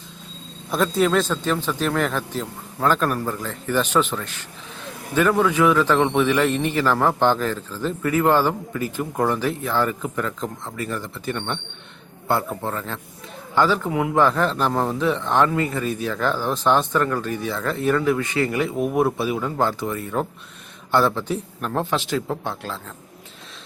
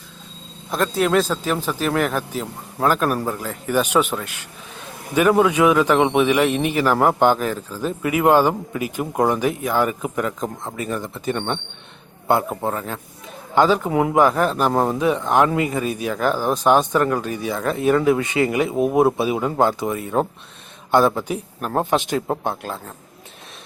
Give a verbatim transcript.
அகத்தியமே சத்தியம், சத்தியமே அகத்தியம். வணக்கம் நண்பர்களே, இது அஸ்ட்ரோ சுரேஷ். தினமொரு ஜோதிட தகவல் பகுதியில் இன்றைக்கி நம்ம பார்க்க இருக்கிறது பிடிவாதம் பிடிக்கும் குழந்தை யாருக்கு பிறக்கும் அப்படிங்கிறத பற்றி நம்ம பார்க்க போகிறோங்க. அதற்கு முன்பாக நம்ம வந்து ஆன்மீக ரீதியாக, அதாவது சாஸ்திரங்கள் ரீதியாக இரண்டு விஷயங்களை ஒவ்வொரு பதிவுடன் பார்த்து வருகிறோம். அதை பற்றி நம்ம ஃபஸ்ட்டு இப்போ பார்க்கலாங்க.